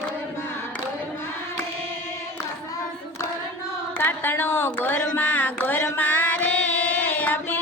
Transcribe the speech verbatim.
તાતણો ગોરમાં ગોરમાં રે